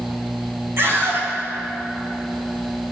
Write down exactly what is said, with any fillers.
(no speech)